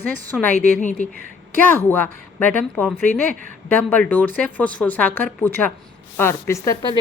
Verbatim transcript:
ने सुनाई दे रही थी। क्या हुआ? मैडम पॉम्फ्री ने डम्बलडोर से फुसफुसाकर पूछा और बिस्तर पर